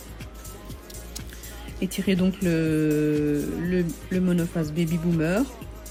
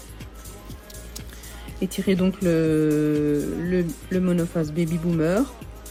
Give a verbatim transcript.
Étirer donc le, le, le monophase Baby Boomer.